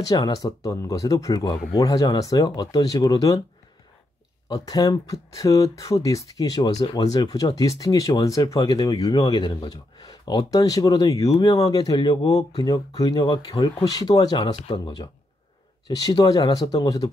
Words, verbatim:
하지 않았었던 것에도 불구하고 뭘 하지 않았어요? 어떤 식으로든 attempt to distinguish oneself죠. distinguish oneself 하게 되면 유명하게 되는 거죠. 어떤 식으로든 유명하게 되려고 그녀, 그녀가 결코 시도하지 않았었던 거죠. 시도하지 않았었던 것에도